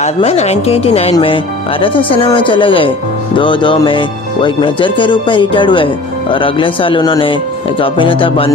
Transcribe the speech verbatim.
बाद में nineteen eighty nine में भारतीय सेना में चले गए। दो हज़ार दो में वो एक मेजर के रूप में रिटायर्ड हुए और अगले साल उन्होंने एक अभिनेता बन